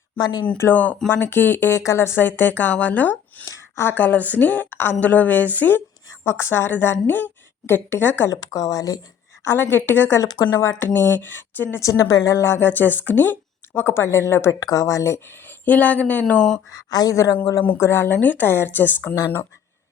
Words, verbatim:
మన ఇంట్లో మనకి ఏ కలర్స్ అయితే కావాలో ఆ కలర్స్ని అందులో వేసి ఒకసారి దాన్ని గట్టిగా కలుపుకోవాలి. అలా గట్టిగా కలుపుకున్న వాటిని చిన్న చిన్న బిళ్ళల్లాగా చేసుకుని ఒక పళ్ళెంలో పెట్టుకోవాలి. ఇలాగ నేను ఐదు రంగుల ముగ్గురాళ్ళని తయారు చేసుకున్నాను.